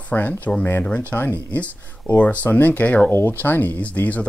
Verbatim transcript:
French or Mandarin Chinese, or Soninke or Old Chinese. These are